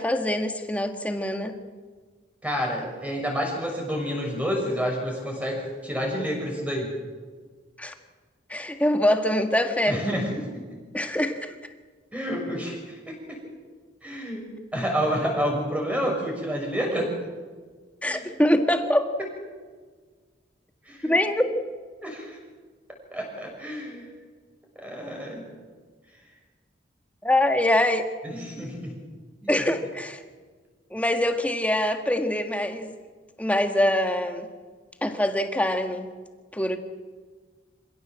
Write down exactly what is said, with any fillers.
fazer nesse final de semana? Cara, é, ainda mais que você domina os doces, eu acho que você consegue tirar de letra isso daí. Eu boto muita fé. Al- Algum problema tu tirar de letra? Não, nem. Ai, ai. Mas eu queria aprender mais, mais a, a fazer carne, porque